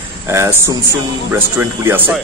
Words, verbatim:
Sum Sum restaurant buli ase